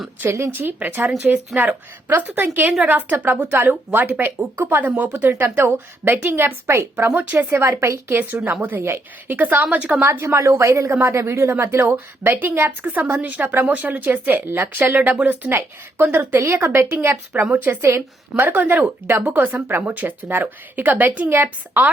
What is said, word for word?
చెల్లించి ప్రచారం చేస్తున్నారు. ప్రస్తుతం కేంద్ర రాష్ట్ర ప్రభుత్వాలు వాటిపై ఉక్కుపాదం మోపుతుండటంతో బెట్టింగ్ యాప్స్ పై ప్రమోట్ చేసే వారిపై కేసులు నమోదయ్యాయి. ఇక సామాజిక మాధ్యమాల్లో వైరల్ గా మారిన వీడియోల మధ్యలో బెట్టింగ్ యాప్స్ కు సంబంధించిన ప్రమోషన్లు చేస్తే లక్షల్లో డబ్బులు వస్తున్నాయి. కొందరు తెలియక బెట్టింగ్ యాప్స్ ప్రమోట్ చేస్తే మరికొందరు డబ్బు కోసం ప్రమోట్ చేస్తున్నారు. ఇక బెట్టింగ్ యాప్స్